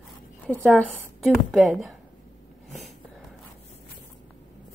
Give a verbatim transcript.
It's are stupid.